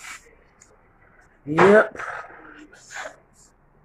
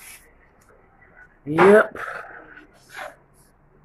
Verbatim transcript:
Yep.